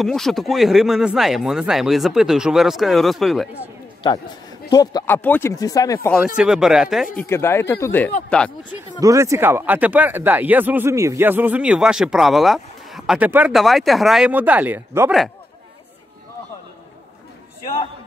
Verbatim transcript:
Тому що такої гри ми не знаємо, ми не знаємо. Я запитую, що ви розповіли. Так. Тобто, а потім ті самі палиці ви берете і кидаєте туди. Так. Дуже цікаво. А тепер, да, я зрозумів, я зрозумів ваші правила. А тепер давайте граємо далі. Добре? Все.